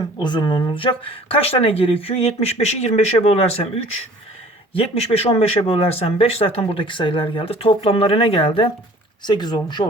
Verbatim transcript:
uzunluğun olacak. Kaç tane gerekiyor? yetmiş beşi yirmi beşe bölersem üç. yetmiş beşi on beşe bölersem beş. Zaten buradaki sayılar geldi. Toplamları ne geldi? sekiz olmuş oldu.